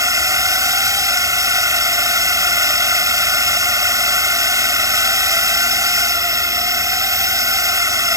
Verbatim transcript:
(no speech)